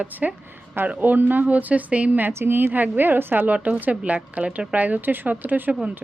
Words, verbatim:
আছে। আর ওড়না হচ্ছে সেম ম্যাচিংয়েই থাকবে, আর সালোয়ারটা হচ্ছে ব্ল্যাক কালার। এটার প্রাইস হচ্ছে সতেরোশো পঞ্চাশ।